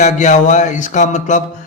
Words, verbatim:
गया हुआ है, इसका मतलब